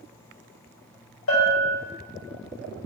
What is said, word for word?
(no speech)